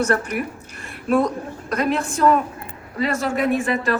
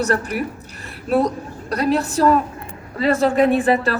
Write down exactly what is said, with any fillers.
nous a plu. Nous remercions les organisateurs.